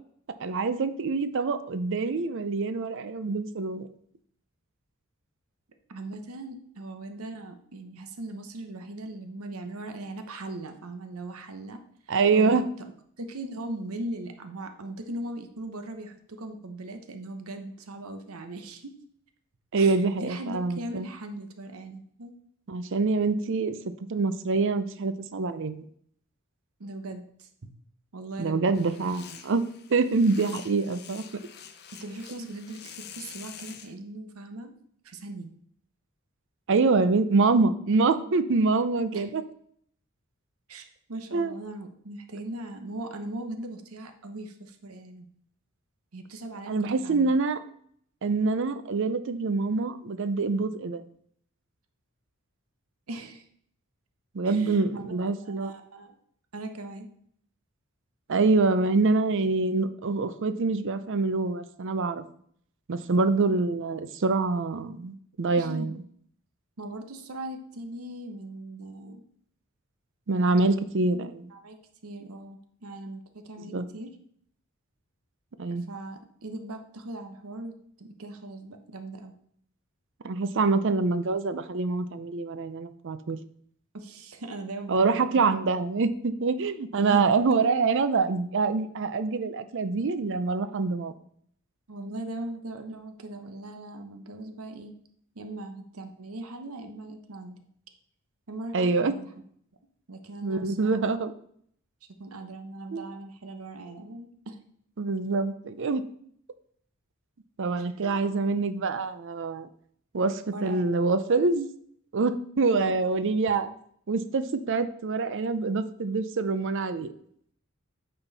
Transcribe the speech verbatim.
انا عايزاك تجيب لي طبق قدامي مليان ورق عنب ودبس رمان. عامة هو بجد أنا يعني حاسة إن مصر الوحيدة اللي هما بيعملوا ورق العنب حلة، فاهمة اللي هو حلة. هو ايوه. أعت- أعتقد هو ممل، لأ هو أعتقد إن هما بيكونوا بره بيحطوه كمقبلات، لأن هو بجد صعب أوي في العمل. ايوه دي ازاي حقيقة حد فعلا ممكن يعمل بصراحة. حلة ورق عنب؟ عشان يا بنتي الستات المصرية مفيش حاجة تصعب عليهم. ده بجد، والله ده ده بجد. بجد فعلا. دي حقيقة فعلا. انت بتحطي بس بجد بتحطي الصباع كده كأنه فاهمة في ثانية. ايوه يا بنتي، ماما ماما ماما كده. ما شاء الله، انا محتاجين، ماما انا ماما بجد بطيئة قوي في في ورق العنب، هي بتصعب عليا انا من كتر بحس ان العمل. انا ان انا ريلاتيف لماما بجد. ايه البطء ده؟ بجد. عامة بحس ان هو. انا انا كمان. ايوه، مع ان انا يعني ن- اخواتي مش بيعرفوا يعملوه بس انا بعرف. بس برضو ال- السرعة ضايعة يعني. ما برضه السرعة دي بتيجي من من عمال كتير يعني. عمال كتير، اه يعني لما بتبقي تعملي بالظبط. كتير، ايوه. فايدك بقى بتاخد على الحوار وتبقي كده خلاص بقى جامدة اوي. انا حاسة عامة لما اتجوز ابقى اخلي ماما تعمل لي ورق العنب وتبعتهولي. انا دايما او اروح بعمل اكله كده. عندها. انا ورق العنب هأج- هأجل الاكلة دي لما اروح عند ماما. والله دايما بفضل اقول لماما كده، اقول لها لا لما اتجوز بقى ايه، يا اما هتعملي حلة يا اما اكل عندك، يا اما اروح اكل ايوه. عند حد. لكن انا بصراحة بالظبط. مش هكون قادرة ان انا افضل اعمل حلل ورق عنب. بالظبط كده. طب انا كده عايزة منك بقى وصفة ورق عنب. الوافلز. وقولي لي والستبس بتاعت ورق عنب بإضافة الدبس الرمان عليه.